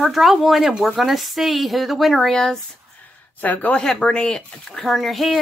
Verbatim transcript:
draw one, and we're going to see who the winner is. So go ahead, Brittany, turn your head.